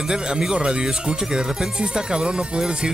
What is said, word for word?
Amigo Radio Escucha, que de repente sí está cabrón no poder decir